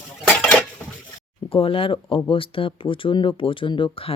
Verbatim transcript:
গলার অবস্থা প্রচণ্ড প্রচণ্ড খারাপ।